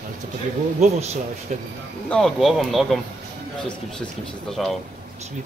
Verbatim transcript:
Ale co, pewnie głową strzelałeś wtedy? No, głową, nogą. Wszystkim, wszystkim się zdarzało. Czyli